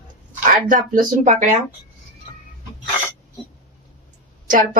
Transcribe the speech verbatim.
आठ दहा लसूण पाकळ्या, चार